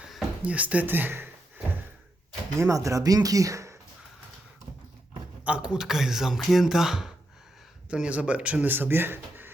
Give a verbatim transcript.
Niestety nie ma drabinki, a kłódka jest zamknięta. To nie zobaczymy sobie